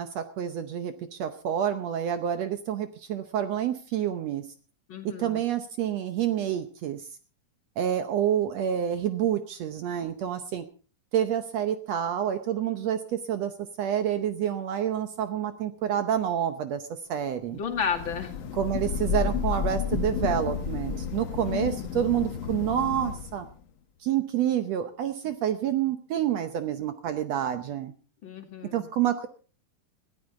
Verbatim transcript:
essa coisa de repetir a fórmula, e agora eles estão repetindo fórmula em filmes. E Uhum. também, assim, remakes, eh, ou, eh, reboots, né. Então, assim, teve a série tal, aí todo mundo já esqueceu dessa série, aí eles iam lá e lançavam uma temporada nova dessa série. Do nada. Como eles fizeram com Arrested Development. No começo, todo mundo ficou: "Nossa, que incrível!". Aí você vai ver, não tem mais a mesma qualidade. Então Uhum. fica uma co